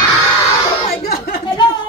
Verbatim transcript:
Oh my God. Hello.